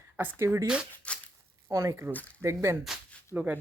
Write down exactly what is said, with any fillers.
আজকে ভিডিও অনেক রোদ দেখবেন, লোক